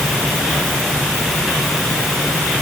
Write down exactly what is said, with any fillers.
(no speech)